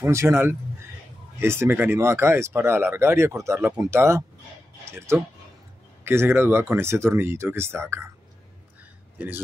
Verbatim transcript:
funcional. Este mecanismo de acá es para alargar y acortar la puntada, ¿cierto? Que se gradúa con este tornillito que está acá. Tiene sus